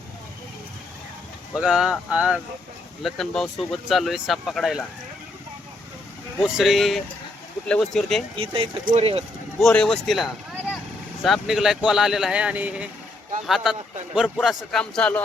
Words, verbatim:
बघा आज लखनभाऊ सोबत चालू आहे साप पकडायला. बोसरे कुठल्या वस्तीवरती इथं इथं गोरे बोरे वस्तीला साप निघलाय, कॉल आलेला आहे आणि हातात भरपूर असं काम चालू